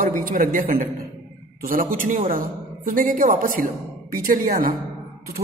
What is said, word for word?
और बीच में रख दिया कंडक्टर, तो साला कुछ नहीं हो रहा था। तो उसने क्या किया, वापस हिला पीछे लिया ना